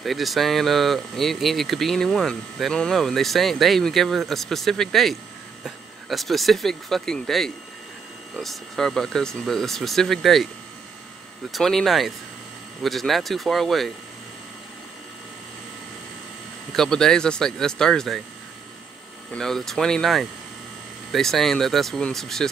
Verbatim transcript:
They just saying uh it, it could be anyone. They don't know, and they saying they even gave a, a specific date, a specific fucking date. Sorry about cussing, but a specific date, the twenty-ninth, which is not too far away. A couple days. That's like that's Thursday. You know, the twenty-ninth. They saying that that's when some shit's